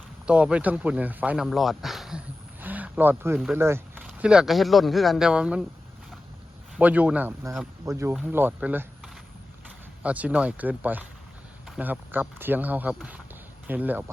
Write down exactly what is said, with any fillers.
ต่อไปทั้งพุ่นเนี่ยไฟนำหลอดหลอดพื้นไปเลยที่แรกก็เฮ็ดหล่นคือกันแต่ว่ามันบ่อยู่น้ำนะครับบ่อยู่หลอดไปเลยอาจสิน้อยเกินไปนะครับกับเถียงเฮาครับเห็นแล้ว